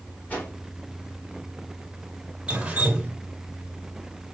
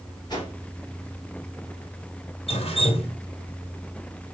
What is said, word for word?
(no speech)